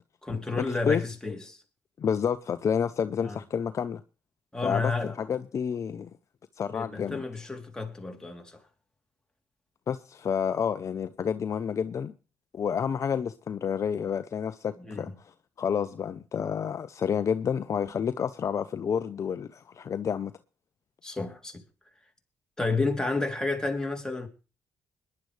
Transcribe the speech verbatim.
كنترول باك سبيس سبيس. بالظبط، فتلاقي نفسك بتمسح اه كلمة كاملة. اه ما فبس انا الحاجات دي بقيت بتسرعك بهتم جامد. بالشورت كات برضو انا، صح. بس فا اه يعني الحاجات دي مهمة جدا، وأهم حاجة الاستمرارية بقى. تلاقي نفسك مم. خلاص بقى انت سريع جدا، وهيخليك أسرع بقى في الوورد وال- والحاجات دي عامة. صح صح. طيب انت عندك حاجة تانية مثلا؟